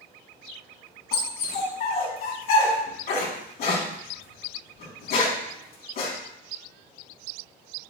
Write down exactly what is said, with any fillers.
(no speech)